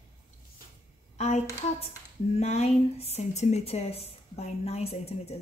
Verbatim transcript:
I cut nine centimeters by nine centimeters.